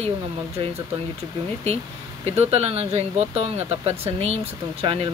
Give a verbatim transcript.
yung mag-join sa tong YouTube community. Pinduta lang ng join button nga tapad sa name sa tong channel